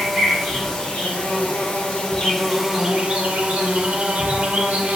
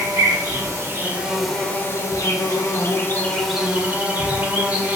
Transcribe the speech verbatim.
(no speech)